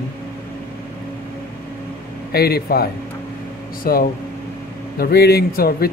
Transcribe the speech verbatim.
eighty-five. So the readings are